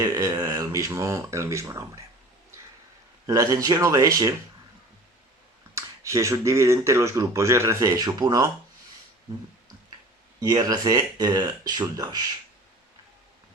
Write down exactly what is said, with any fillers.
eh, el, mismo, el mismo nombre. La tensión O V S se subdivide entre los grupos R C sub uno y R C eh, sub dos.